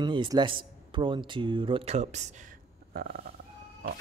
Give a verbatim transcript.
is less prone to road curbs. Uh,